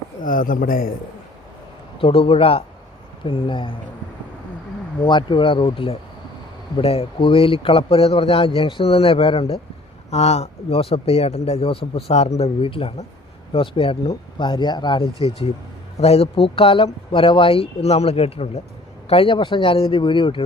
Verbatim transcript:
നമ്മുടെ തൊടുപുഴ പിന്നെ മൂവാറ്റുപുഴ റൂട്ടിൽ ഇവിടെ കുവേലിക്കളപ്പുര എന്ന് പറഞ്ഞാൽ ആ ജംഗ്ഷനിൽ തന്നെ പേരുണ്ട്. ആ ജോസഫ് ഏട്ടൻ്റെ ജോസഫ് സാറിൻ്റെ വീട്ടിലാണ് ജോസഫ് ഏട്ടനും ഭാര്യ റാണി ചേച്ചിയും. അതായത് പൂക്കാലം വരവായി എന്ന് നമ്മൾ കേട്ടിട്ടുണ്ട്. കഴിഞ്ഞ വർഷം ഞാനിതിൻ്റെ വീഡിയോ ഇട്ടിരുന്നു.